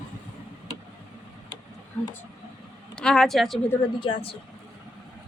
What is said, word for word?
আচ্ছা আছে আছে ভেতরের দিকে আছে।